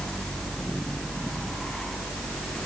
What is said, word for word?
(no speech)